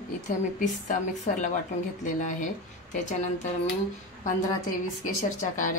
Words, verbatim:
इथे मी पिस्ता मिक्सरला वाटून घेतलेला आहे। त्याच्यानंतर मी पंधरा ते वीस केशरच्या काड्या